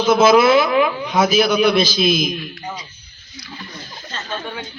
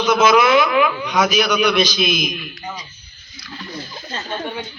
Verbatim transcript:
বড় হাদিয়া তত বেশি।